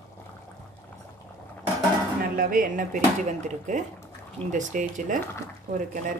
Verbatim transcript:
நல்லாவே எண்ணெய் பிரிஞ்சு வந்திருக்கு. இந்த ஸ்டேஜில் ஒரு கிளறு